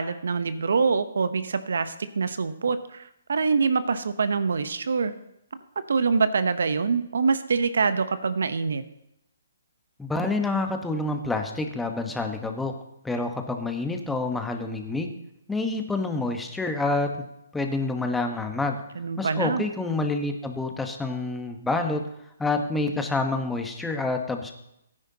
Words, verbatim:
kalat ng libro o comic sa plastic na supot para hindi mapasukan ng moisture. Nakakatulong ba talaga yun? O mas delikado kapag mainit? Bale nakakatulong ang plastic laban sa alikabok, pero kapag mainit o mahalumigmig, naiipon ng moisture at pwedeng lumala ang amag. Ganun Mas okay pala. kung maliliit na butas ng balot at may kasamang moisture at absorption.